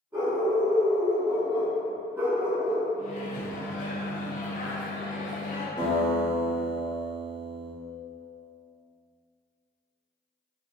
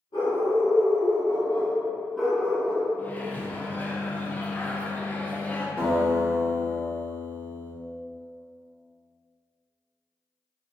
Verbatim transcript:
(no speech)